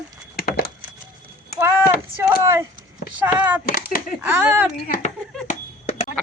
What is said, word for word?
পাঁচ ছয় সাত আট